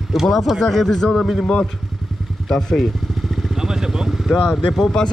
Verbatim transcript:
Eu vou lá fazer a revisão da minimoto. Tá feia. Não, mas é bom. Tá, depois eu passo